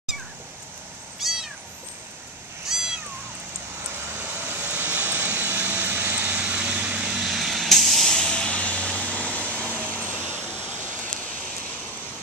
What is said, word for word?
(no speech)